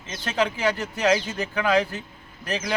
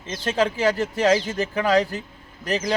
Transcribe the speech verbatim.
ਇਸੇ ਕਰਕੇ ਅੱਜ ਇੱਥੇ ਆਏ ਸੀ, ਦੇਖਣ ਆਏ ਸੀ, ਦੇਖ ਲਿਆ